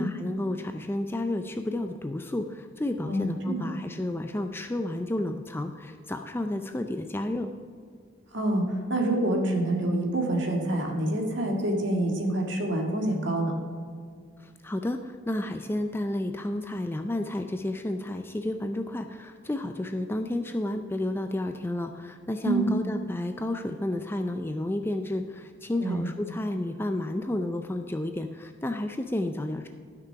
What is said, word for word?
还能够产生加热去不掉的毒素，最保险的方法还是晚上吃完就冷藏，早上再彻底的加热。哦，那如果只能留一部分剩菜啊，哪些菜最建议尽快吃完，风险高呢？好的，那海鲜、蛋类、汤菜、凉拌菜这些剩菜细菌繁殖快，最好就是当天吃完，别留到第二天了。那像高嗯，蛋白、高水分的菜呢，也容易变质。清炒对，蔬菜、米饭、馒头能够放久一点，但还是建议早点吃。